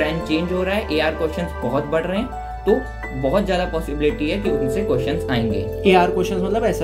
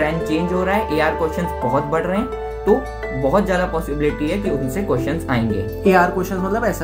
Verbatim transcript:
Trend change हो रहा है, एआर क्वेश्चंस बहुत बढ़ रहे हैं, तो बहुत ज्यादा पॉसिबिलिटी है कि उनसे क्वेश्चंस आएंगे। एआर क्वेश्चंस मतलब ऐसा